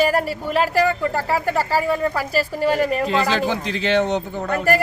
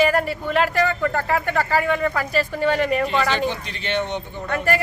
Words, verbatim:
లేదండి కూలాడితే డక్కాడితే డక్కాడి వాళ్ళు మేము పని చేసుకునే వాళ్ళు మేము కూడా అంతే.